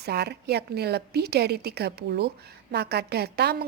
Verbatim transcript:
besar, yakni lebih dari tiga puluh, maka data